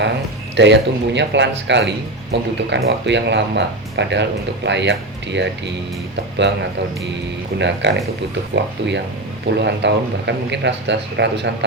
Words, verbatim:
Daya tumbuhnya pelan sekali, membutuhkan waktu yang lama, padahal untuk layak dia ditebang atau digunakan itu butuh waktu yang puluhan tahun, bahkan mungkin ratusan